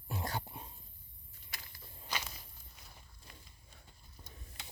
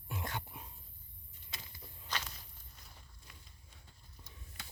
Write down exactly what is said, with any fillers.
นี่ครับ